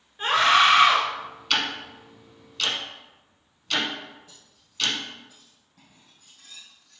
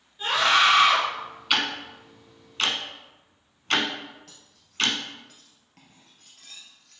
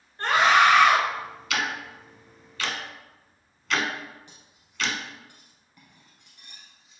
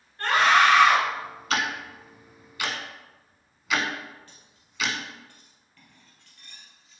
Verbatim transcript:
(no speech)